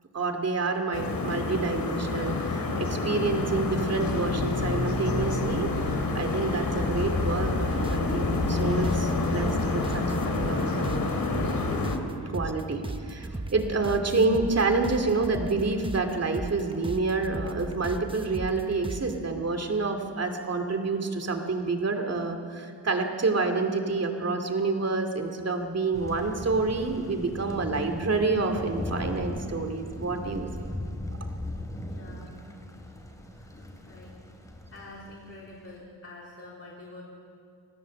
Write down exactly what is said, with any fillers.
or they are mi- multidimensional, experiencing different versions simultaneously. I think that's a great work. I think soul is blessed with such a kind of quality. It uh, change, challenges, you know, that belief that life is linear. Uh, if multiple reality exists, that version of us contributes to something bigger, uh, collective identity across universe. Instead of being one story, we become a library of infinite stories. What do you say? Yeah, like as incredible as the multiverse